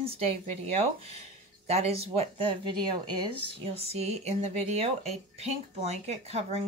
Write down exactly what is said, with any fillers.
Day video. That is what the video is. You'll see in the video a pink blanket covering